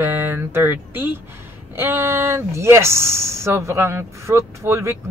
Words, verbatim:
ten thirty. And yes, sobrang fruitful week